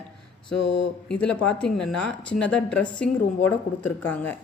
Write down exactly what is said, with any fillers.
So இதில் பார்த்தீங்கன்னா சின்னதாக ட்ரெஸ்ஸிங் ரூமோட கொடுத்துருக்காங்க.